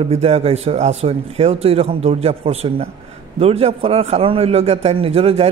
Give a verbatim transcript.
বিধায়ক আসন সেও তো এরকম দৌড়ঝাঁপ করছেন না। দৌড়ঝাঁপ করার কারণ হইল গিয়া তাই নিজেরও যাই